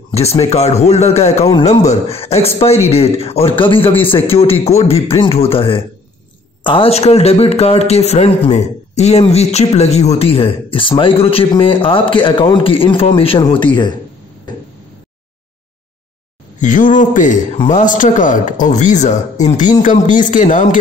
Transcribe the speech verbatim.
जिसमें card holder का account number, expiry date और कभी कभी सिक्योरिटी कोड भी प्रिंट होता है। आजकल डेबिट कार्ड के फ्रंट में ई एम वी चिप लगी होती है। इस माइक्रोचिप में आपके अकाउंट की इंफॉर्मेशन होती है। यूरो पे, मास्टर कार्ड और वीजा, इन तीन कंपनीज के नाम के